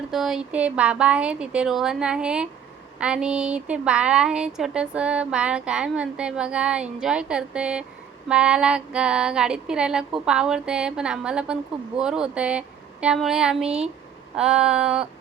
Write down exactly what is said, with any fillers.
तो इथे बाबा आहे, तिथे रोहन आहे आणि इथे बाळ आहे. छोटंसं बाळ काय म्हणतंय बघा, एन्जॉय करतंय. बाळाला गा गाडीत फिरायला खूप आवडतंय, पण आम्हाला पण खूप बोर होतंय. त्यामुळे आम्ही